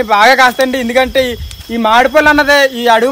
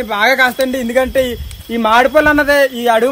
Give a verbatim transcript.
బాగా కాస్తండి, ఎందుకంటే ఈ మామిడి పళ్ళు అన్నదే ఈ అడుగు